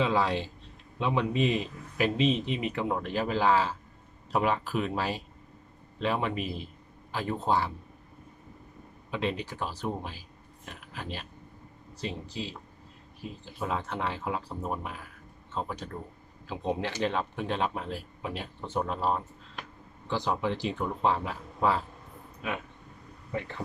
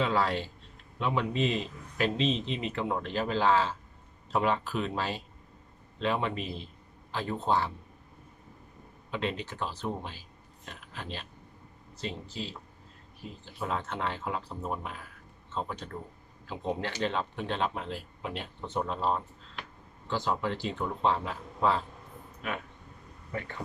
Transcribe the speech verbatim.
อะไรแล้วมันมีเป็นหนี้ที่มีกำหนดระยะเวลาชำระคืนไหมแล้วมันมีอายุความประเด็นที่จะต่อสู้ไหมอันเนี้ยสิ่งที่ที่เวลาทนายเขารับสำนวนมาเขาก็จะดูของผมเนี่ยได้รับเพิ่งได้รับมาเลยวันนี้สดๆร้อนๆก็สอบข้อเท็จจริงตัวลูกความแล้วว่าไปค